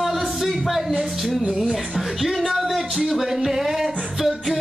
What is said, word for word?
Fall asleep right next to me. You know that you were never good.